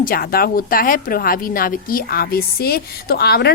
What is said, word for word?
ज़्यादा होता है प्रभावी नाभिकीय आवेश से। तो आवरण